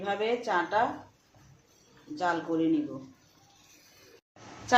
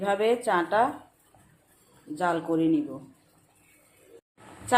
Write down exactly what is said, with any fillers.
এভাবে চাটা জাল করে নিব।